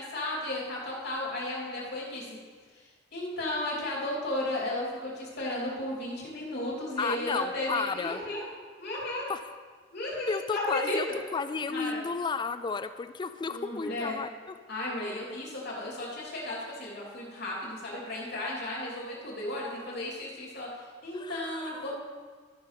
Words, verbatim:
assado, e tal, tal, tal. Aí a mulher foi e disse, então, é que a doutora, ela ficou te esperando por vinte minutos e ah, ele não, não teve... para. Uhum, uhum, uhum, eu tô quase, eu tô quase eu indo lá agora, porque eu não com muito trabalho. Ai, meu, isso eu tava, eu só tinha chegado, tipo assim, eu já fui rápido, sabe, pra entrar já, resolver tudo. Eu, olha, tem que fazer isso, isso, isso. Ela, então, eu vou...